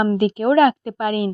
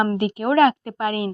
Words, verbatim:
বাম দিকেও রাখতে পারেন।